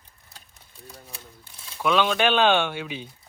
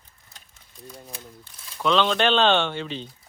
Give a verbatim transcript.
கொல்லம் கொட்டையெல்லாம் எப்படி